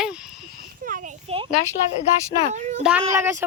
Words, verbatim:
ঘাস লাগা ঘাস না ধান লাগাইছে